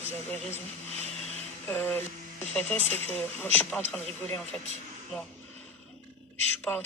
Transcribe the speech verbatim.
Vous avez raison. Euh, le fait est, c'est que moi, je suis pas en train de rigoler, en fait. Moi, je suis pas en